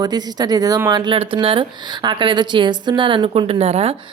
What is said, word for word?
జ్యోతి sister ఏదేదో మాట్లాడుతున్నారు, అక్కడ ఏదో చేస్తున్నారు అనుకుంటున్నారా?